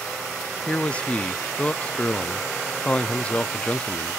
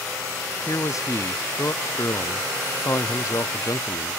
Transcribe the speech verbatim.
Here was he, Philip Sterling, calling himself a gentleman.